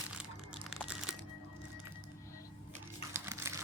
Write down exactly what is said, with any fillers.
(no speech)